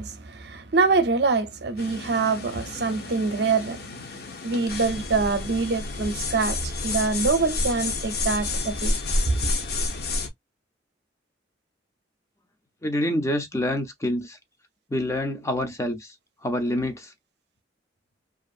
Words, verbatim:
Now I realize we have uh, something rare. We built uh, Belief from scratch. The novel can take that away. We didn't just learn skills, we learned ourselves, our limits.